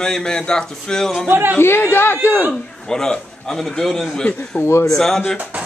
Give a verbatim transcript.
Hey man, Doctor Phil. I'm what in the up? building. Yeah, Doctor. What up? I'm in the building with Sonder.